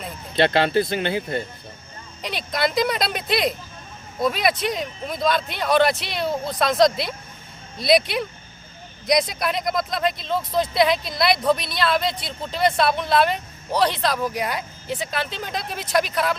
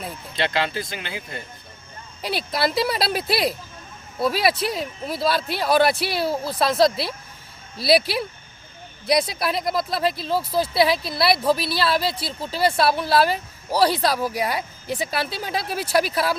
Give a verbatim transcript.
नहीं थे। क्या कांति सिंह नहीं थे? नहीं, कांति मैडम भी थी, वो भी अच्छी उम्मीदवार थी और अच्छी सांसद थी, लेकिन जैसे कहने का मतलब है कि लोग सोचते हैं कि नए धोबिनिया आवे, चिरकुटवे, साबुन लावे, वो हिसाब हो गया है। जैसे कांति मैडम की भी छवि खराब